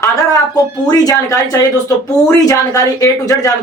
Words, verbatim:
अगर आपको पूरी जानकारी चाहिए दोस्तों, पूरी जानकारी ए टू जेड जानकारी